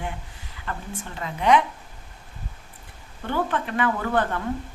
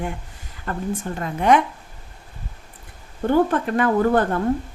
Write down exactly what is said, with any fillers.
அப்படின்னு சொல்கிறாங்க. ரூபக்னா உருவகம்,